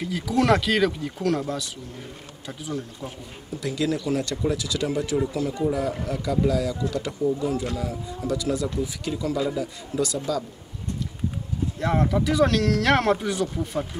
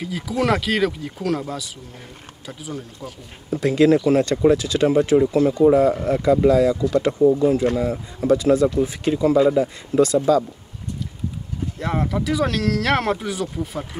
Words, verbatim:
Kijikuna kile kujikuna basi tatizo ndio linakuwa kubwa. Pengine kuna chakula chochote ambacho ulikuwa umekula kabla ya kupata huo ugonjwa na ambacho tunaweza kufikiri kwamba labda ndo sababu? Ya tatizo ni nyama tulizokufa.